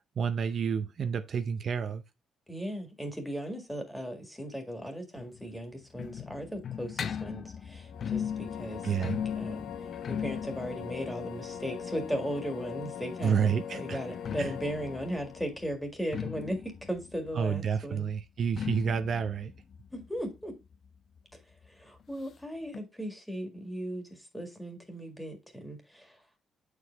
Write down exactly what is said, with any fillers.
one that you end up taking care of. Yeah, and to be honest, uh, uh, it seems like a lot of times the youngest ones are the closest ones, just because like Yeah. uh, your parents have already made all the mistakes with the older ones. They kind of Right. they got a better bearing on how to take care of a kid when it comes to the Oh, last one. definitely. You you got that right. Well, I appreciate you just listening to me vent and